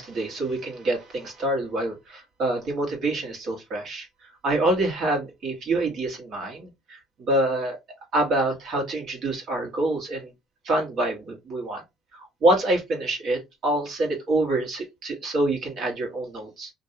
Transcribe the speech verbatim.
today so we can get things started while uh, the motivation is still fresh. I already have a few ideas in mind, but about how to introduce our goals and fun vibe we, we want. Once I finish it, I'll send it over so, to, so you can add your own notes.